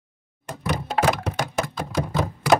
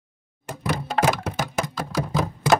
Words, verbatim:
(no speech)